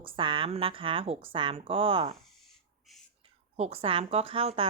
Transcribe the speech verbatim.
หกสามนะคะหกสามก็หกสามก็เข้าต